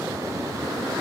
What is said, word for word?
(no speech)